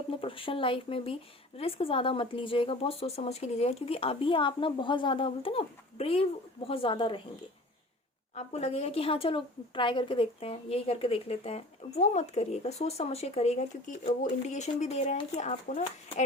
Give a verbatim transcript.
अपने professional life में भी रिस्क ज़्यादा मत लीजिएगा, बहुत सोच समझ के लीजिएगा, क्योंकि अभी आप ना बहुत ज़्यादा बोलते हैं ना ब्रेव बहुत ज़्यादा रहेंगे। आपको लगेगा कि हाँ चलो ट्राई करके देखते हैं, यही करके देख लेते हैं, वो मत करिएगा, सोच समझ के करिएगा, क्योंकि वो इंडिकेशन भी दे रहा है कि आपको ना